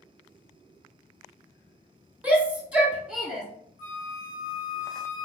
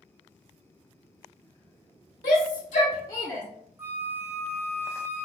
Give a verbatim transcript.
Mister Penis.